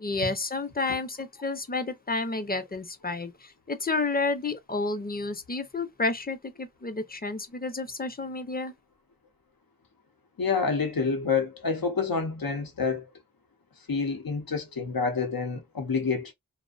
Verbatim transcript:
Yes, sometimes it feels by the time I get inspired. It's already old news. Do you feel pressure to keep with the trends because of social media? Yeah, a little, but I focus on trends that feel interesting rather than obligatory.